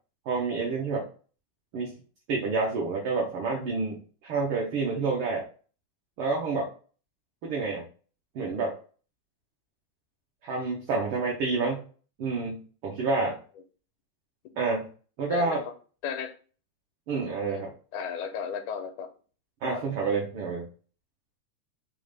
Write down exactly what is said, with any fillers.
พอมีเอเลี่ยนที่แบบมีสติปัญญาสูง แล้วก็แบบสามารถบินข้ามกาแล็กซีมาที่โลกได้อะเราก็คงแบบ พูดยังไงอะ เหมือนแบบ ทำสัมพันธไมตรีมั้ง อืม ผมคิดว่า อา แล้วก็ แต่ในความ แต่ใน อืม อะไรนะครับ? อา แล้วก็ แล้วก็ แล้วก็ อา คุณถามมาเลย คุณถามมาเลย